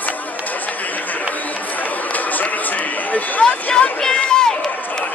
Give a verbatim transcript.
Let's go,